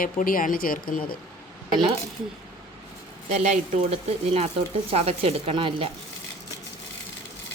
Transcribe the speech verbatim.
പൊടിയാണ് ചേർക്കുന്നത്. ഇതെല്ലാം ഇട്ട് കൊടുത്ത് ഇതിനകത്തോട്ട് ചതച്ചെടുക്കണം. എല്ലാം